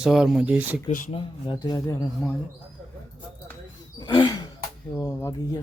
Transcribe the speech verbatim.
સવારમાં જય શ્રી કૃષ્ણ, રાધે રાધે અને મહાદેવ. એવો વાગી ગયા